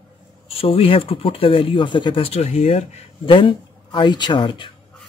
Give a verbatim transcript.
So we have to put the value of the capacitor here, then I charge.